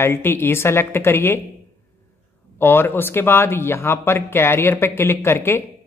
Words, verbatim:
L T E select करिए और उसके बाद यहां पर कैरियर पे क्लिक करके